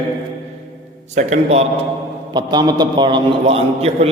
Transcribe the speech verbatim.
second part പത്താമത്തെ പാഠം വ അൻകിഹുൽ